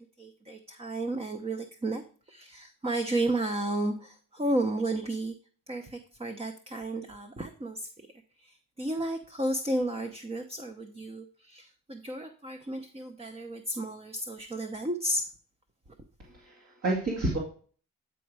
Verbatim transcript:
take their time and really connect. My dream home home would be perfect for that kind of atmosphere. Do you like hosting large groups or would you would your apartment feel better with smaller social events? I think small